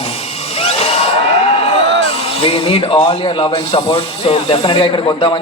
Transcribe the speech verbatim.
We need all your love and support. So definitely I could go down.